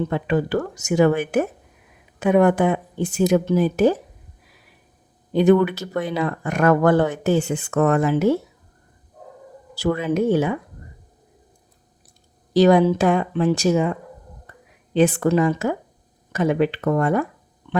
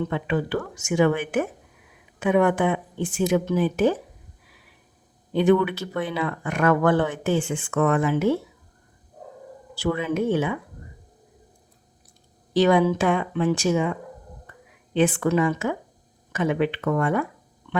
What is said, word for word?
పట్టొద్దు syrup అయితే. తర్వాత ఈ సిరప్ని అయితే ఇది ఉడికిపోయిన రవ్వలో అయితే వేసేసుకోవాలండి. చూడండి ఇలా ఇవంతా మంచిగా వేసుకున్నాక కలబెట్టుకోవాలా.